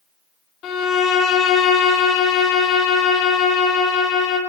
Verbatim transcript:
(no speech)